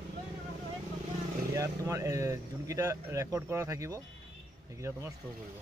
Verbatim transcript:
ইয়াত তোমাৰ যোনকেইটা ৰেকৰ্ড কৰা থাকিব সেইকেইটা তোমাৰ ষ্ট'ৰ কৰিব।